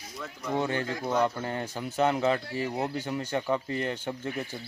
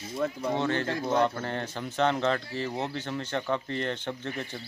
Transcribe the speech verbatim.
और है जो अपने शमशान घाट की वो भी समस्या काफ़ी है, सब जगह